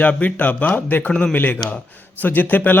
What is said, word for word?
ਪੰਜਾਬੀ ਢਾਬਾ ਦੇਖਣ ਨੂੰ ਮਿਲੇਗਾ। ਸੋ ਜਿੱਥੇ ਪਹਿਲਾਂ